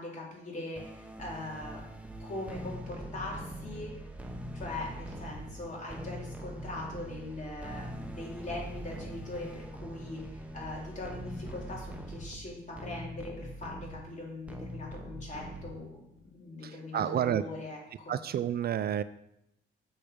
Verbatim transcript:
capire uh, come comportarsi, cioè nel senso hai già riscontrato del, dei dilemmi da genitore per cui uh, ti trovi in difficoltà su che scelta prendere per farle capire un determinato concetto, un Ah, determinato guarda, valore, ti ecco. faccio un